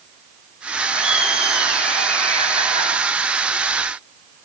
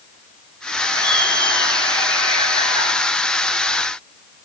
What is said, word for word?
(no speech)